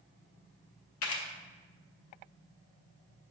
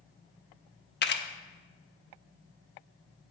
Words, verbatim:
(no speech)